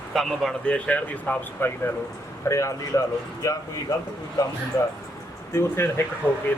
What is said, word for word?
ਕੰਮ ਬਣਦੇ ਆ, ਸ਼ਹਿਰ ਦੀ ਸਾਫ਼ ਸਫਾਈ ਲੈ ਲਓ, ਹਰਿਆਲੀ ਲਾ ਲਓ, ਜਾਂ ਕੋਈ ਗਲਤ ਕੋਈ ਕੰਮ ਹੁੰਦਾ ਤੇ ਉੱਥੇ ਹਿੱਕ ਠੋਕ ਕੇ